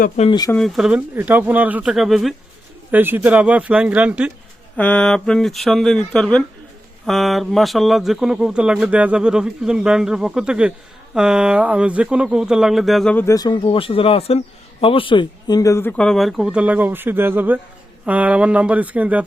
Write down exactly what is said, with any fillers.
আপনি নিঃসন্দেহে নিতে পারবেন। এটাও পনেরোশো টাকা বেবি। এই শীতের আবহাওয়া ফ্লাইং গ্যারান্টি, আপনি নিঃসন্দেহে নিতে পারবেন। আর মাশাআল্লাহ যে কোনো কবুতর লাগলে দেওয়া যাবে। রফিক পিজন ব্র্যান্ডের পক্ষ থেকে যে কোনো কবুতর লাগলে দেওয়া যাবে। দেশ এবং প্রবাসী যারা আছেন অবশ্যই, ইন্ডিয়া যদি করা বাইরে কবুতর লাগে অবশ্যই দেওয়া যাবে। আর আমার নাম্বার স্ক্রিনে দেওয়া